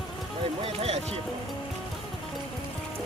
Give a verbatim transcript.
ไม่ไม่ใช่อาชีพ